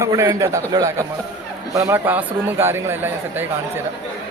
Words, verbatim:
കൂടെ ഉണ്ട് അപ്ലോഡ് ആക്കാൻ. അപ്പോൾ നമ്മളെ ക്ലാസ് റൂമും കാര്യങ്ങളെല്ലാം ഞാൻ സെറ്റായി കാണിച്ചു തരാം.